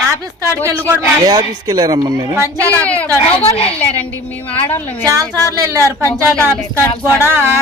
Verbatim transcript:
Office కాడికి వెళ్ళి కూడా ఏ ఆఫీస్కి వెళ్ళారమ్మా మీరు? పంచాయత్ ఆఫీస్ కాడికి వెళ్ళారండి. మేము ఆడవాళ్ళం చాలా సార్లు వెళ్ళారు పంచాయత్ ఆఫీస్ కాడికి కూడా.